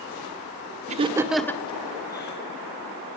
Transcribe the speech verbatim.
(no speech)